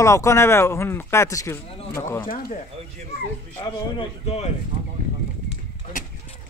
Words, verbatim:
لو كان هبه هن قاعد تشكر نكون.